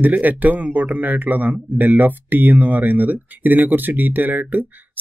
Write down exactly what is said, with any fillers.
ഇതിൽ ഏറ്റവും ഇമ്പോർട്ടൻ്റ് ആയിട്ടുള്ളതാണ് ഡെൽ ഓഫ് ടി എന്ന് പറയുന്നത്. ഇതിനെക്കുറിച്ച് ഡീറ്റെയിൽ ആയിട്ട്